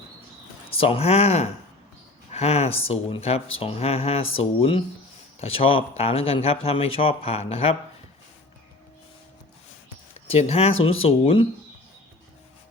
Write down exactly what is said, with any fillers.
สองห้าห้าศูนย์ครับสองห้าห้าศูนย์ถ้าชอบตามแล้วกันครับถ้าไม่ชอบผ่านนะครับเจ็ดห้าศูนย์ศูนย์